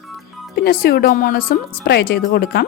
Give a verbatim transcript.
പിന്നെ സ്യൂഡോമോണസും സ്പ്രേ ചെയ്ത് കൊടുക്കാം.